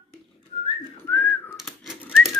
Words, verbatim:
(no speech)